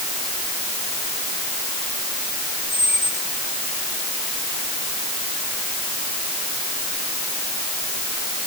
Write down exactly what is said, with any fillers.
(no speech)